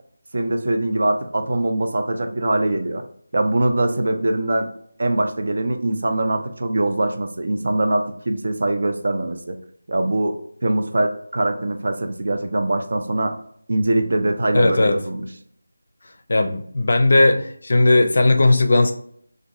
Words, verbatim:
senin de söylediğin gibi artık atom bombası atacak bir hale geliyor. Ya bunu da sebeplerinden en başta geleni insanların artık çok yozlaşması, insanların artık kimseye saygı göstermemesi. Ya bu Temmuz fel karakterinin felsefesi gerçekten baştan sona incelikle detayla Evet, böyle evet. yazılmış. Ya ben de şimdi seninle konuştuktan